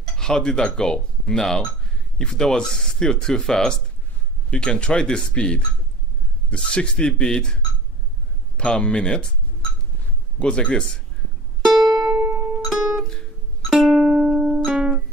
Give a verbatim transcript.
How did that go? Now, if that was still too fast, you can try this speed. The sixty beat per minute goes like this.